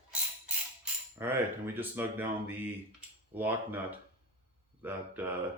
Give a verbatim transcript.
All right, and we just snugged down the lock nut that uh,